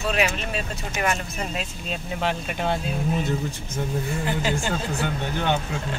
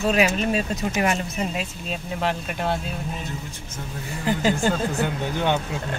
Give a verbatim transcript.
वो रेमली मेरे को छोटे बाल पसंद है, इसलिए अपने बाल कटवा दे। मुझे कुछ पसंद नहीं है, मुझे सब पसंद है जो आप रखना।